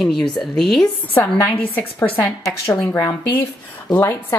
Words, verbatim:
You can use these, some ninety-six percent extra lean ground beef, light